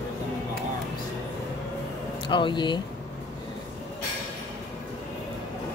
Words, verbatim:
My arms. Oh yeah.